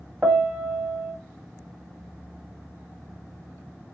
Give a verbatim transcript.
(no speech)